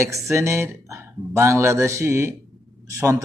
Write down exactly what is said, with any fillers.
এক শ্রেণীর বাংলাদেশি সন্ত্রাস